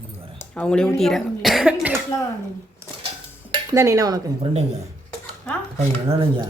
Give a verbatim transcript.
அவங்களே ஊற்றிடுறாங்க. இந்த நீலாம் உனக்கு